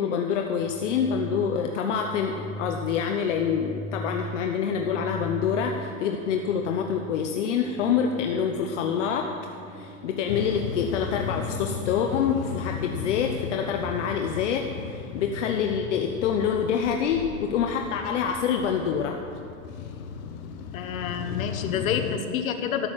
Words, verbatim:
بندوره كويسين، بندور طماطم قصدي يعني، لان طبعا احنا عندنا هنا بنقول عليها بندوره. تجيب اتنين كيلو طماطم كويسين حمر، بتعملهم في الخلاط، بتعملي لك تلات اربع فصوص توم في حبه زيت، في تلات اربع معالق زيت، بتخلي التوم لونه ذهبي، وتقوم حاطه عليه عصير البندوره. آه ماشي، ده زي التسبيكه كده.